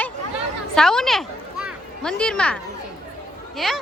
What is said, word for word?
સાવું ને મંદિરમાં હે